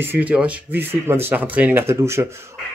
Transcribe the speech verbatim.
Wie fühlt ihr euch? Wie fühlt man sich nach dem Training, nach der Dusche?